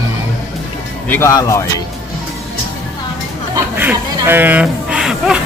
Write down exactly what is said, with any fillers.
นี่ก็อร่อยเออ